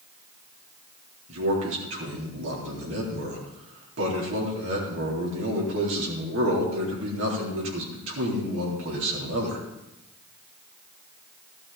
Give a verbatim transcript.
York is between London and Edinburgh. But if London and Edinburgh were the only places in the world, there could be nothing which was between one place and another.